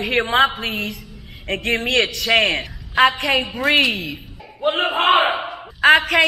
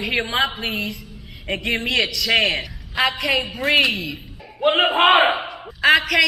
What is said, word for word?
Hear my pleas and give me a chance. I can't breathe. Well, look harder. I can't.